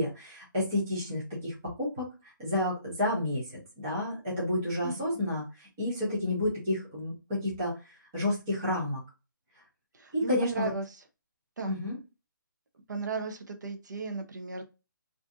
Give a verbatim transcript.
эстетичных таких покупок за, за месяц, да, это будет уже осознанно, и все-таки не будет таких м, каких-то жестких рамок. И, Мне конечно, вот понравилось, да, мгм, понравилась вот эта идея, например,